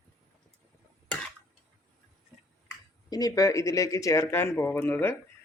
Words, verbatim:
ഇനിയിപ്പോൾ ഇതിലേക്ക് ചേർക്കാൻ പോകുന്നത്